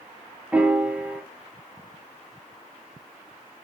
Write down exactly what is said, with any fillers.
(no speech)